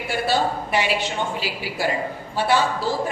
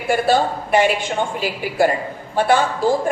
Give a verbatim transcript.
the direction of electric current. Mata